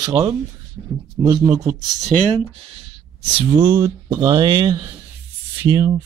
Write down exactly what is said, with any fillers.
Schrauben. Muss mal kurz zählen. Zwei, drei, vier,